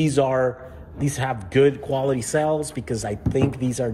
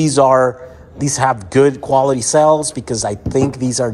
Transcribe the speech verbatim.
These are, these have good quality cells because I think these are